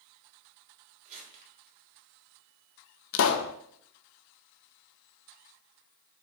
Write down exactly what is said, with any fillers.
(no speech)